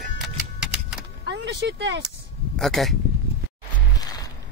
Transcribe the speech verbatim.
I'm gonna shoot this. Okay.